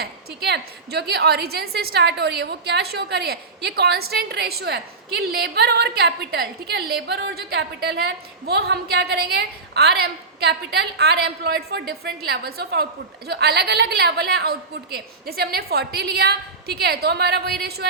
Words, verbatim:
ठीक है, जो कि ओरिजिन से स्टार्ट हो रही है, वो क्या शो कर रही है, ये कांस्टेंट रेशियो है कि लेबर और कैपिटल, ठीक है, लेबर और जो कैपिटल है वो हम क्या करेंगे, R M capital R employed for different levels of output, जो अलग अलग लेवल है आउटपुट के, जैसे हमने फोर्टी लिया, ठीक है, तो हमारा वही रेशियो है